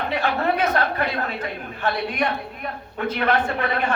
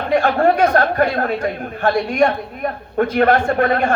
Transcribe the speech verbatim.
अपने अबुओं के साथ खड़े होने चाहिए। हालेलुया। ऊंची आवाज से बोलेंगे।